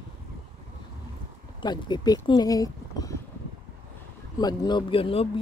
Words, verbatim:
magpipiknik, magnobyo-nobyo.